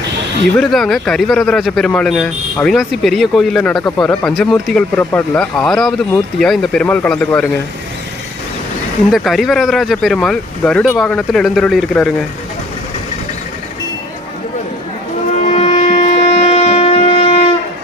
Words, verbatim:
இவர் தாங்க கரிவரதராஜ பெருமாளுங்க. அவினாசி பெரிய கோயிலில் நடக்க போகிற பஞ்சமூர்த்திகள் புறப்பாட்டில் ஆறாவது மூர்த்தியாக இந்த பெருமாள் கலந்துக்குவாருங்க. இந்த கரிவரதராஜ பெருமாள் கருட வாகனத்தில் எழுந்தருளி இருக்கிறாருங்க.